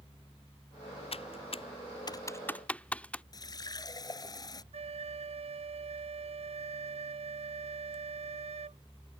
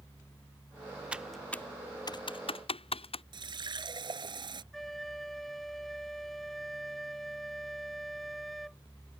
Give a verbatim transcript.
(no speech)